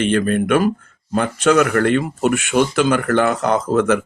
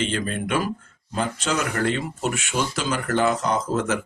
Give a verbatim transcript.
செய்ய வேண்டும். மற்றவர்களையும் புருஷோத்தமர்களாக ஆகுவதற்கு